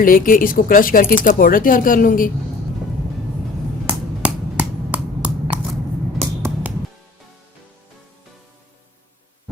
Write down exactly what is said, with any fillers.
लेके इसको क्रश करके इसका पाउडर तैयार कर लूँगी।